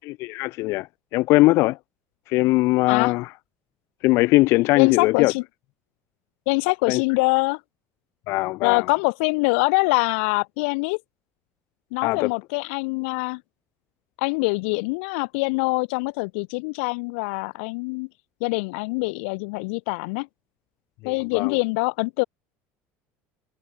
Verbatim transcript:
Phim gì hả chị nhỉ? Em quên mất rồi. Phim À, uh, phim mấy phim chiến tranh danh chị sách giới của thiệu. Schindler. Danh sách của Danh Schindler. vào Rồi có vào. một phim nữa đó là Pianist. Nói À, về The một cái anh à, anh biểu diễn à, piano trong cái thời kỳ chiến tranh và anh gia đình anh bị à, phải di tản á. Cái diễn vâng. viên đó ấn tượng.